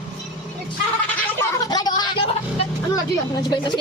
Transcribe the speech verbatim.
Ano lagi yan?